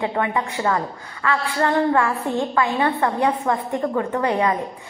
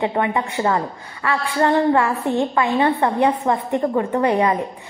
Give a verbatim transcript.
అక్షరాలు ఆ అక్షరాలను రాసి పైన సవ్య స్వస్తిక గుర్తు వేయాలి.